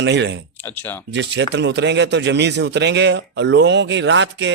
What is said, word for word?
नहीं रहे। अच्छा, जिस क्षेत्र में उतरेंगे तो जमीन से उतरेंगे और लोगों की रात के